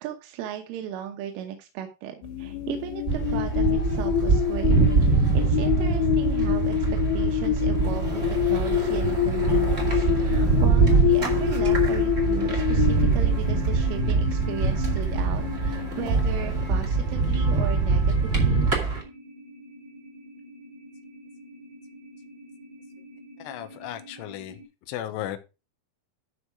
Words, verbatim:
took slightly longer than expected, even if the product itself was great. It's interesting how expectations evolve with technology and convenience. Well, have you ever left a review specifically because the shipping experience stood out, whether positively or negatively? Have actually. There were